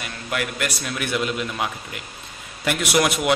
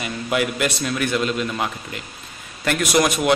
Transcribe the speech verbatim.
and buy the best memories available in the market today. Thank you so much for watching.